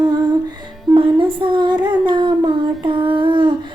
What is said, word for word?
మనసార నా మాట